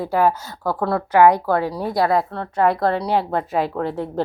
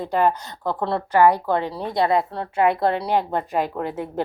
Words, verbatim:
এটা কখনো ট্রাই করেননি, যারা এখনো ট্রাই করেননি একবার ট্রাই করে দেখবেন।